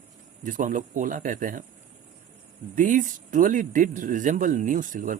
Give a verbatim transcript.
जिसको हम लोग ओला कहते हैं, these truly did resemble new silver